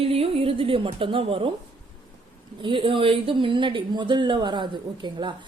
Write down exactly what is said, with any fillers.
இறுதியிலையும் இறுதியிலையும் மட்டும்தான் வரும், இது முன்னாடி முதல்ல வராது. ஓகேங்களா?